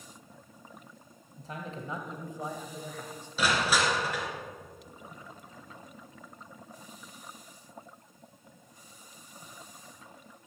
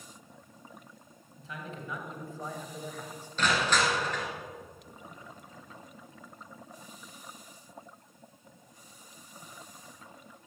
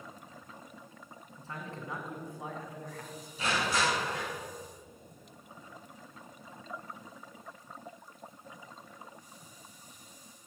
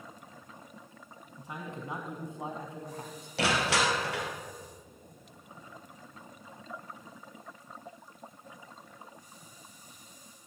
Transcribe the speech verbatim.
In time they could not even fly out of their house.